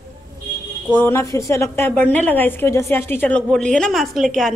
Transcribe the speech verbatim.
Corona फिर से लगता है बढ़ने लगा, इसकी वजह से आज टीचर लोग बोल रही है ना मास्क लेके आने।